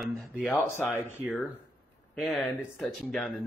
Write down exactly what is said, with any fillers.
on the outside here, and it's touching down the